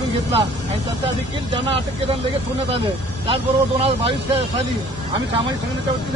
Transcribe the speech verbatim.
घेतला आणि सध्या देखील ज्यांना अटक केल्यानं लगेच सोडण्यात आलं. त्याचबरोबर दोन हजार बावीस साली आम्ही सामाजिक संघटनेच्या वतीने